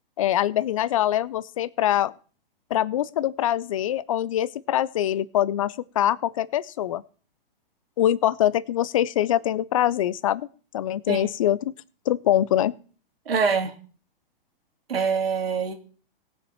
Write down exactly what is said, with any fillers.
É, a libertinagem, ela leva você para para a busca do prazer, onde esse prazer ele pode machucar qualquer pessoa. O importante é que você esteja tendo prazer, sabe? Também tem Sim. esse outro, outro ponto, né? É. é.